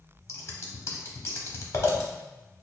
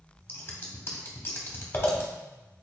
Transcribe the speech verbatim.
(no speech)